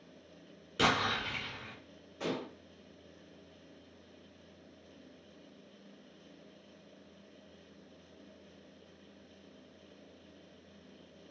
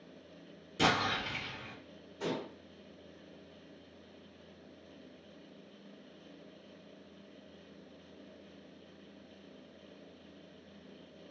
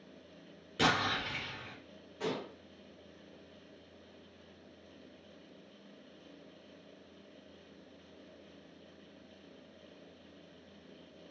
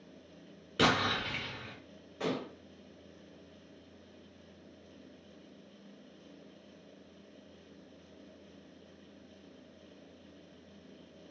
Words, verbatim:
(no speech)